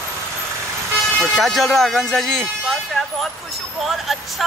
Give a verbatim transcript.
और क्या चल रहा है आकांक्षा जी? बस यार बहुत खुश हूँ, बहुत अच्छा